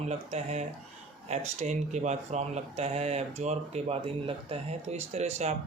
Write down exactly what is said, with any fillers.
लगता है, एब्सटेन के बाद फ्रॉम लगता है, एब्जॉर्ब के बाद इन लगता है। तो इस तरह से आप